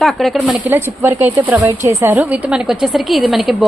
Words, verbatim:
అక్కడక్కడ మనకి ఇలా చిప్ వర్క్ అయితే ప్రొవైడ్ చేశారు. విత్ మనకి వచ్చేసరికి ఇది మనకి